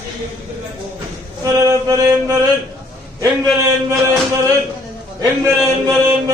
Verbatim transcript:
Enverin, verin. Enverin, verin, verin. Enverin, verin, verin.